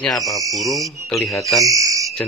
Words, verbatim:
Apa burung kelihatan